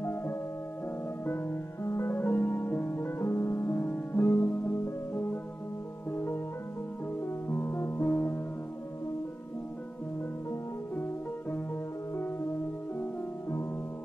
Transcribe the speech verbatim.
(no speech)